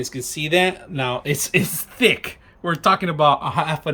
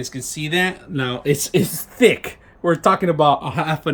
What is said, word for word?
You can see that now. It's it's thick. We're talking about a half an